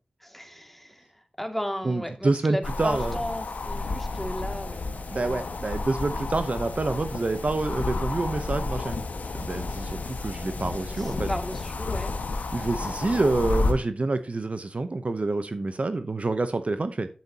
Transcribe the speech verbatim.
Ah ben, Donc ouais, deux même si semaines la plus plupart du tard, heu temps, c'est juste, heu, là, heu Bah ouais, bah deux semaines plus tard, j'ai un appel en mode: «Vous avez pas re répondu au message machin». Je fais: «Beh, c'est surtout que je l'ai pas reçu en C'est fait». par-dessus, ouais. Il fait: «Si, si, heu, moi j'ai bien l'accusé de réception comme quoi vous avez reçu le message». Donc je regarde sur le téléphone, je fais